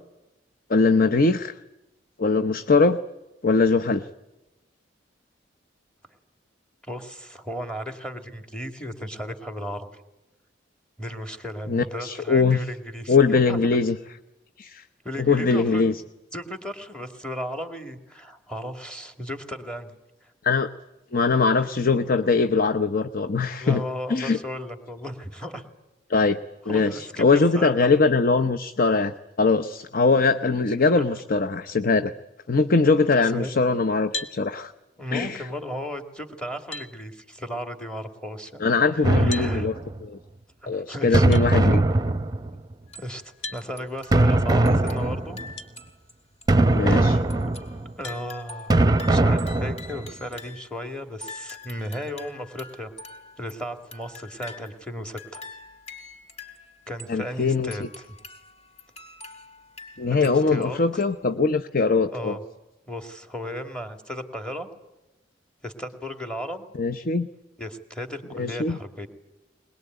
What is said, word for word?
ولا المريخ ولا المشتري ولا زحل؟ بص، هو أنا عارفها بالإنجليزي بس مش عارفها بالعربي. دي المشكلة، أنت ماشي، قول. تفهمني بالإنجليزي. قول بالإنجليزي. قول بالإنجليزي المفروض بالإنجليزي. جوبيتر، بس بالعربي معرفش جوبيتر ده يعني. أنا ما أنا معرفش جوبيتر ده إيه بالعربي برضه والله. لا، ما أقدرش أقول لك والله. طيب ماشي، سكيب هو جوبيتر السؤال ده. غالبا اللي هو المشتري يعني. خلاص، هو الم- الإجابة المشتري هحسبها لك. ممكن جوبيتر يعني ماشي. المشتري، أنا معرفش بصراحة. ممكن برضه هو جوبيتر، عارفه بالإنجليزي بس العربي دي معرفهاش يعني. أنا عارفه بالإنجليزي برضه. خلاص كده قشطة. اتنين واحد ليك. قشطة، نسألك بقى سؤال أصعب سنة برضه. ماشي. آه مش فاكر، والسؤال قديم شوية، بس نهائي أمم أفريقيا اللي اتلعب في مصر سنة ألفين وستة كان في أنهي استاد؟ ألفين وستة نهائي أديك أمم اختيارات. أفريقيا؟ طب قول الاختيارات اه. اه. بص، هو يا إما استاد القاهرة، يا استاد برج العرب، ماشي. يا استاد الكلية ماشي. الحربية.